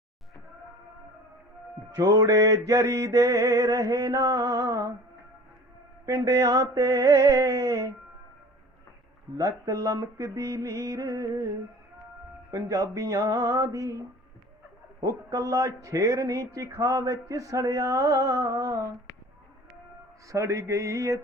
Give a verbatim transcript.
ਜੋੜੇ ਜਰੀ ਦੇ ਰਹੇ ਨਾ ਪਿੰਡਿਆਂ ਤੇ ਲੱਕ ਲਮਕਦੀ ਲੀਰ ਪੰਜਾਬੀਆਂ ਦੀ ਉਹ ਕੱਲਾ ਸ਼ੇਰਨੀ ਚਿਖਾ ਵਿੱਚ ਸੜਿਆ ਸੜ ਗਈ